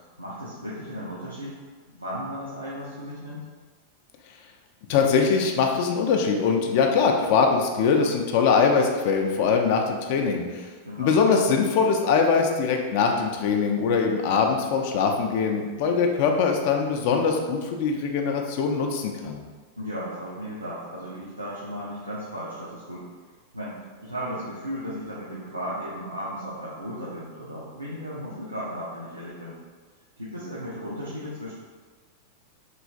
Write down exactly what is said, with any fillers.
Macht es wirklich einen Unterschied, wann man das Eiweiß zu sich nimmt? Tatsächlich macht es 'n Unterschied und ja klar, Quark und Skyr, das sind tolle Eiweißquellen, vor allem nach dem Training. Genau. Besonders sinnvoll ist Eiweiß direkt nach dem Training oder eben abends vorm Schlafengehen, weil der Körper es dann besonders gut für die Regeneration nutzen kann. Ja, das auf jeden Fall. Also liege ich da schon mal nicht ganz falsch, das ist gut. Ich meine, ich habe das Gefühl, dass ich dann mit dem Quark eben abends auch erholter bin oder auch weniger Muskelkater habe, wenn ich ehrlich bin. Gibt es irgendwelche Unterschiede zwischen